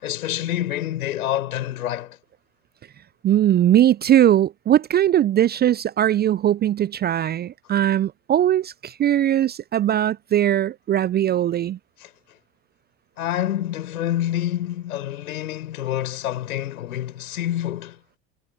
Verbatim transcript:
especially when they are done right. Mm, me too. What kind of dishes are you hoping to try? I'm always curious about their ravioli. I'm definitely uh, leaning towards something with seafood.